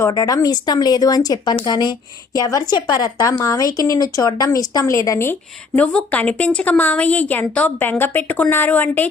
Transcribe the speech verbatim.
చూడడం ఇష్టం లేదు అని చెప్పాను కానీ ఎవరు చెప్పారత్త మావయ్యకి నిన్ను చూడడం ఇష్టం లేదని? నువ్వు కనిపించక మావయ్య ఎంతో బెంగ పెట్టుకున్నారు అంటే